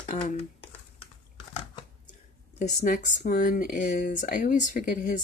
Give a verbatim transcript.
Um, this next one is, I always forget his